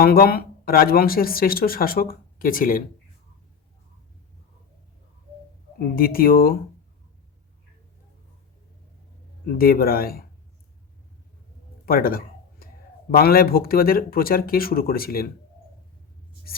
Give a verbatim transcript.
অঙ্গম রাজবংশের শ্রেষ্ঠ শাসক কে ছিলেন? দ্বিতীয় দেবরায়। পরেরটা দেখো, বাংলায় ভক্তিবাদের প্রচার কে শুরু করেছিলেন?